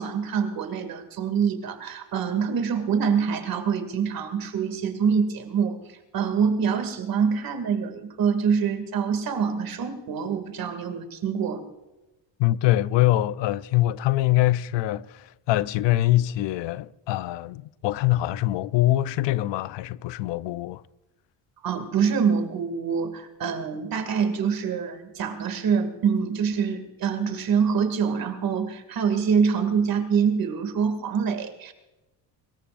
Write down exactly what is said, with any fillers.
欢看国内的综艺的，嗯，特别是湖南台，它会经常出一些综艺节目。嗯，我比较喜欢看的有一个就是叫《向往的生活》，我不知道你有没有听过？嗯，对，我有呃听过，他们应该是呃几个人一起呃，我看的好像是蘑菇屋，是这个吗？还是不是蘑菇屋？呃，不是蘑菇屋，嗯，大概就是讲的是，嗯，就是呃，主持人喝酒，然后还有一些常驻嘉宾，比如说黄磊，